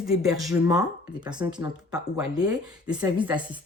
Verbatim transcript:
d'hébergement, des personnes qui n'ont pas où aller, des services d'assistance